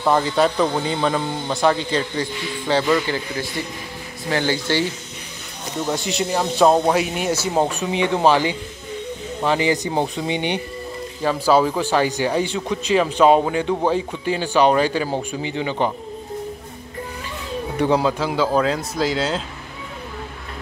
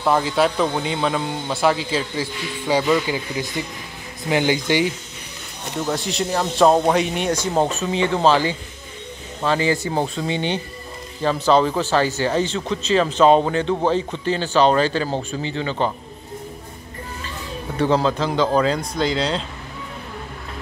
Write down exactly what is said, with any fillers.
तागी type तो बुनी मनम मसागी कैरेक्टरिस्टिक फ्लेवर कैरेक्टरिस्टिक स्मेल लेजई अदुगा असिसुनी याम चाव वहीनी असि मौसुमी अदु माली मानी असि मौसुमी नि याम चावी को साइज है आइसु खुद से याम चावने अदुबो आई खुदते ने चाव राय तरे मौसुमी दुना को अदुगा मथंग द ऑरेंज लेरे